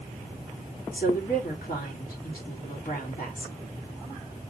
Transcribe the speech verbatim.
So the river climbed into the little brown basket.